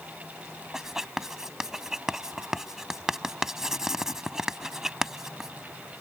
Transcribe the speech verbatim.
(no speech)